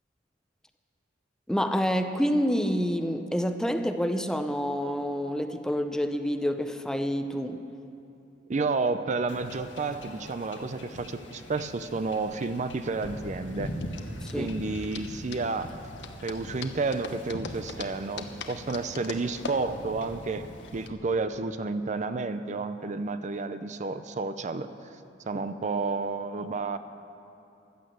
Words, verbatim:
Ma eh, quindi esattamente quali sono le tipologie di video che fai tu? Io per la maggior parte, diciamo, la cosa che faccio più spesso sono filmati per aziende, Sì. quindi sia per uso interno che per uso esterno. Possono essere degli spot o anche dei tutorial che usano internamente o anche del materiale di so- social, insomma un po' roba